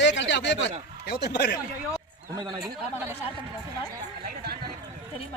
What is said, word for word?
Eh, kalau dia apa? Ya udah bar.